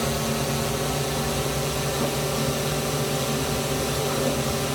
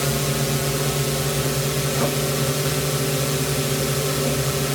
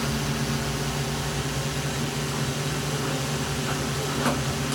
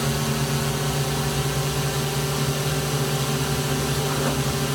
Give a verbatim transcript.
(no speech)